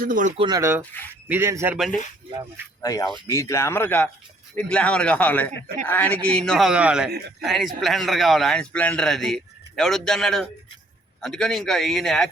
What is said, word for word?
కొనుక్కున్నాడు. మీదేంటి సార్ బండి? అయ్యా మీ గ్లామర్గా మీకు గ్లామర్ కావాలి, ఆయనకి ఇన్నోవా కావాలి, ఆయన స్ప్లెండర్ కావాలి, ఆయన స్ప్లెండర్ అది ఎవడు వద్దన్నాడు. అందుకని ఇంకా ఈయన